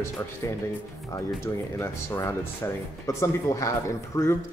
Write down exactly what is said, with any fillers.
are standing, uh, you're doing it in a surrounded setting. But some people have improved